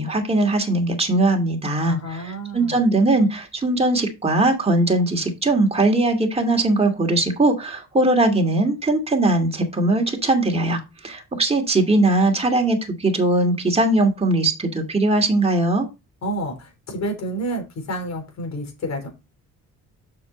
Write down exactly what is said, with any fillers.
확인을 하시는 게 중요합니다. 아하. 손전등은 충전식과 건전지식 중 관리하기 편하신 걸 고르시고 호루라기는 튼튼한 제품을 추천드려요. 혹시 집이나 차량에 두기 좋은 비상용품 리스트도 필요하신가요? 어 집에 두는 비상용품 리스트가 좀